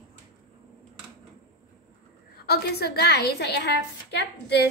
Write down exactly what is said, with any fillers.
Okay, so guys, I have kept this